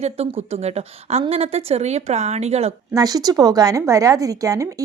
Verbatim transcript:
ത്തും കുത്തും കേട്ടോ. അങ്ങനത്തെ ചെറിയ പ്രാണികളൊക്കെ നശിച്ചു പോകാനും വരാതിരിക്കാനും